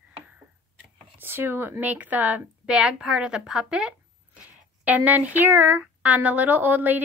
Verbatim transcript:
to make the bag part of the puppet. And then here on the little old lady